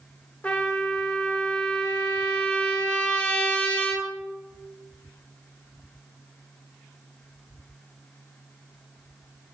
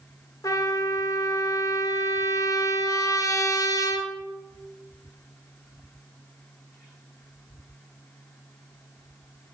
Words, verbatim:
(no speech)